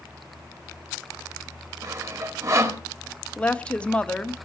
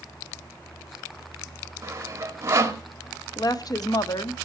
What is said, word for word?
left his mother